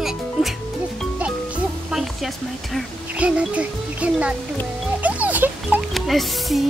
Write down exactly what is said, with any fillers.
It's just my turn. You cannot do. You cannot do it. Let's see.